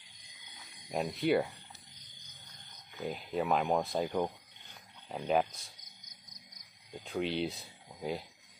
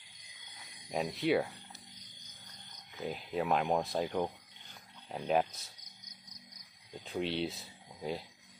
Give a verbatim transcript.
and here. Okay, here my motorcycle, and that's the trees. Okay,